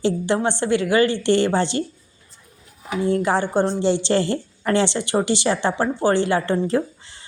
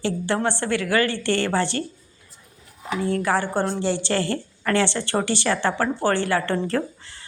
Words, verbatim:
एकदम असं विरघळली ते भाजी आणि गार करून घ्यायची आहे. आणि अशा छोटीशी आता आपण पोळी लाटून घेऊ.